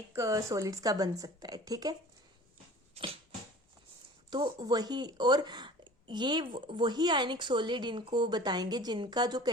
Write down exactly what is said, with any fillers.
एक सॉलिड्स का बन सकता है, ठीक है। तो वही, और ये वही आयनिक सॉलिड इनको बताएंगे जिनका जो